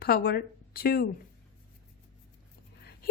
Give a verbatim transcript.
power two.